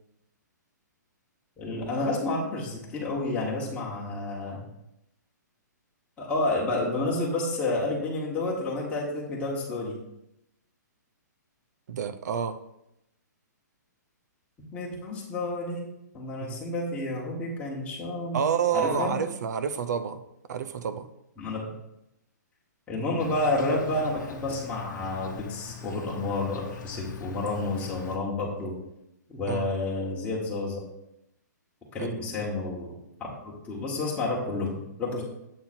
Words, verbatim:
ال- انا بسمع رابرز كتير قوي، يعني بسمع اه ب- بمناسبة بس اريك بينيامين دوت الاغنيه بتاعت ليت مي داون سلولي. ده اه. Let me down slowly I'm not a sympathy I hope you can show me. اه عارفها؟ عارفها عارفها طبعا، عارفها طبعا. انا المهم بقى الراب بقى انا بحب اسمع ويجز وابو الانوار وابو يوسف ومروان موسى ومروان بابلو اه وزياد زازا وكريم حلو. أسامة وعبد. بص بسمع الراب كله رابرز